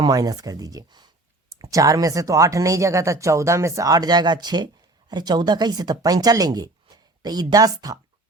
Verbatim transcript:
Minus कर दीजिए। चार में से तो आठ नहीं जाएगा तो चौदह में से आठ जाएगा छः, अरे चौदह कैसे, तो पैंचा लेंगे तो ये दस था